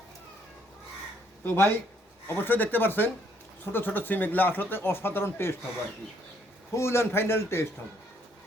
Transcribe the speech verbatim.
তো ভাই অবশ্যই দেখতে পাচ্ছেন ছোটো ছোটো সিম এগুলো আসলে অসাধারণ টেস্ট হবে আর কি, ফুল অ্যান্ড ফাইনাল টেস্ট হবে।